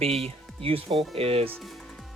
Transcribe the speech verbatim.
be useful is